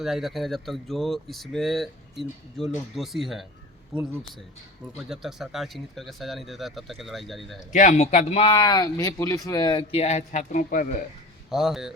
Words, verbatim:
जारी रखेंगे जब तक जो इसमें इन जो लोग दोषी हैं पूर्ण रूप से उनको जब तक सरकार चिन्हित करके सजा नहीं देता है तब तक लड़ाई जारी रहेगा। क्या मुकदमा भी पुलिस किया है छात्रों पर? हाँ,